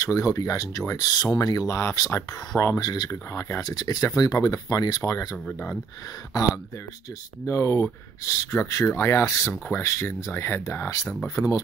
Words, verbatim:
Really hope you guys enjoy it. So many laughs. I promise it is a good podcast. It's it's definitely probably the funniest podcast I've ever done. Um, there's just no structure. I ask some questions I had to ask them, but for the most